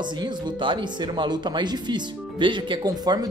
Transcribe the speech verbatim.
sozinhos lutarem ser uma luta mais difícil. Veja que é conforme o